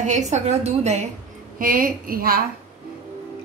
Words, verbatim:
हे सगळं दूध आहे हे ह्या